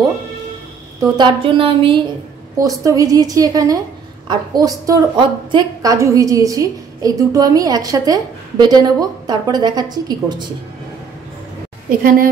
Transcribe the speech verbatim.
তো তার জন্য আমি পোস্ত ভিজিয়েছি এখানে, আর পোস্তর অর্ধেক কাজু ভিজিয়েছি। এই দুটো আমি একসাথে বেটে নেব, তারপরে দেখাচ্ছি কি করছি। এখানে